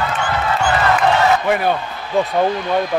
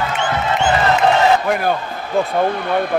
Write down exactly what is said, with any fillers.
Bueno, dos a uno, Alba.